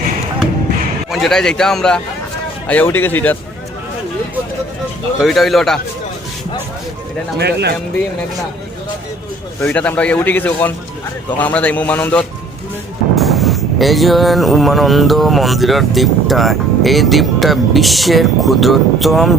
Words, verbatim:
যেটাই যাইতাম আমরা আইয়া উঠে গেছি এটা তো এটা হইলো ওটা এটা নাম এমবি মেঘনা তো এটাতে আমরা আইয়া উঠে গেছি ওখান তখন আমরা যাই উমানন্দত এই যে উমানন্দ মন্দিরের দ্বীপটা এই দ্বীপটা বিশ্বের ক্ষুদ্রতম